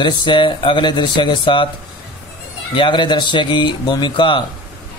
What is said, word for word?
दृश्य अगले दृश्य के साथ या अगले दृश्य की भूमिका